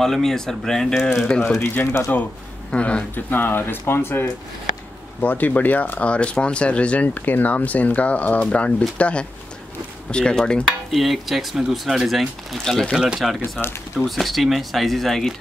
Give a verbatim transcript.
मालूम ही है sir, brand reason का तो जितना रिस्पांस है, बहुत ही बढ़िया रिस्पांस है। रीजेंट के नाम से इनका ब्रांड बिकता है, उसके अकॉर्डिंग। ये एक चेक्स में दूसरा डिज़ाइन, एक कलर कलर चार्ट के साथ, टू सिक्सटी में साइजेस आएगी,